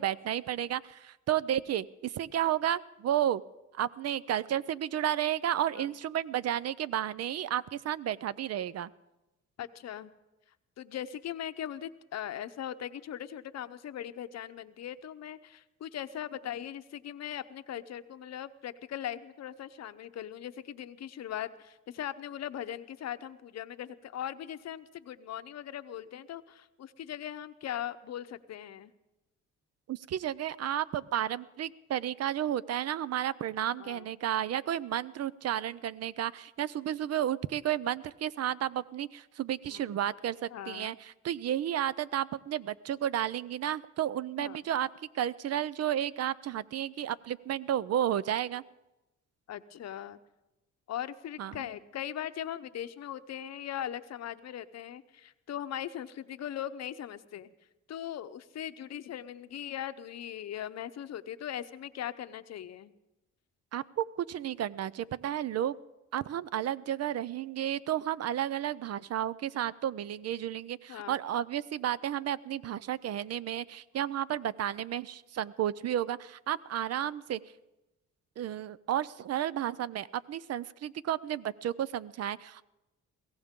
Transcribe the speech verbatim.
बैठना ही पड़ेगा। तो देखिए इससे क्या होगा, वो अपने कल्चर से भी जुड़ा रहेगा और इंस्ट्रूमेंट बजाने के बहाने ही आपके साथ बैठा भी रहेगा। अच्छा, तो जैसे कि मैं क्या बोलती, ऐसा होता है कि छोटे छोटे कामों से बड़ी पहचान बनती है, तो मैं कुछ ऐसा बताइए जिससे कि मैं अपने कल्चर को मतलब प्रैक्टिकल लाइफ में थोड़ा सा शामिल कर लूँ। जैसे कि दिन की शुरुआत, जैसे आपने बोला भजन के साथ हम पूजा में कर सकते हैं, और भी जैसे हम जैसे गुड मॉर्निंग वगैरह बोलते हैं, तो उसकी जगह हम क्या बोल सकते हैं? उसकी जगह आप पारंपरिक तरीका जो होता है ना हमारा प्रणाम कहने का, या कोई मंत्र उच्चारण करने का, या सुबह सुबह उठ के कोई मंत्र के साथ आप अपनी सुबह की शुरुआत कर सकती हैं। तो यही आदत आप अपने बच्चों को डालेंगी ना, तो उनमें भी जो आपकी कल्चरल जो एक आप चाहती हैं कि अपलिफ्टमेंट हो, वो हो जाएगा। अच्छा, और फिर हाँ। कई कई बार जब हम विदेश में होते हैं या अलग समाज में रहते हैं, तो हमारी संस्कृति को लोग नहीं समझते, तो उससे जुड़ी शर्मिंदगी या दूरी महसूस होती है, तो ऐसे में क्या करना चाहिए? आपको कुछ नहीं करना चाहिए। पता है, लोग अब हम अलग जगह रहेंगे तो हम अलग अलग भाषाओं के साथ तो मिलेंगे जुलेंगे, हाँ। और ऑब्वियस सी बात है हमें अपनी भाषा कहने में या वहां पर बताने में संकोच भी होगा। आप आराम से और सरल भाषा में अपनी संस्कृति को अपने बच्चों को समझाएं।